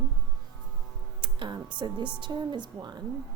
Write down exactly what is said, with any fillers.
Um, so this term is one,